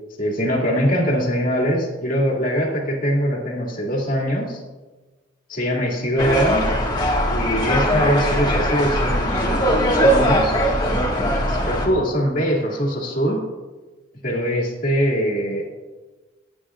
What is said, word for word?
Sí, sí, no, pero me encantan los animales. Yo, la gata que tengo la tengo hace dos años. Se llama Isidora y esta vez sus usos son peludos. Los peludos son bellos, los usos azul, pero este